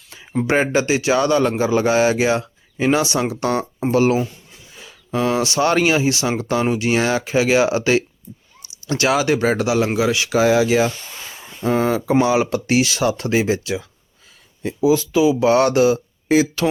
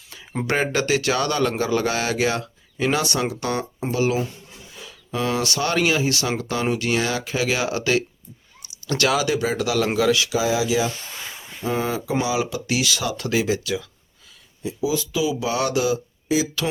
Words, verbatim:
Bread ਅਤੇ ਚਾਹ ਦਾ ਲੰਗਰ ਲਗਾਇਆ ਗਿਆ। ਇਹਨਾਂ ਸੰਗਤਾਂ ਵੱਲੋਂ ਸਾਰੀਆਂ ਹੀ ਸੰਗਤਾਂ ਨੂੰ ਜੀ ਆਇਆਂ ਆਖਿਆ ਗਿਆ ਅਤੇ ਚਾਹ ਅਤੇ ਬ੍ਰੈਡ ਦਾ ਲੰਗਰ ਛਕਾਇਆ ਗਿਆ ਕਮਾਲ ਪੱਤੀ ਸੱਥ ਦੇ ਵਿੱਚ। ਉਸ ਤੋਂ ਬਾਅਦ ਇੱਥੋਂ